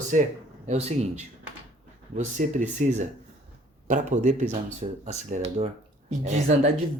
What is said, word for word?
Você é o seguinte, você precisa, para poder pisar no seu acelerador... E desandar é, de